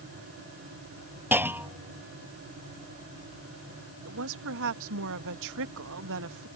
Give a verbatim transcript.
It was perhaps more of a trickle than a